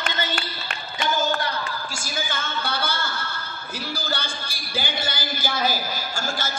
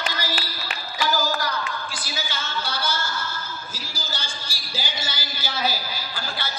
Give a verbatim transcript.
नहीं कल होगा। किसी ने कहा बाबा हिंदू राष्ट्र की डेडलाइन क्या है? हमने कहा